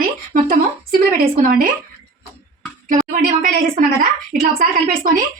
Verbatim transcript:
మొత్తము సిమ్లో పెట్టేసుకుందామండి. ఇట్లా వంకాయలు వేసేసుకున్నాం కదా, ఇట్లా ఒకసారి కలిపేసుకొని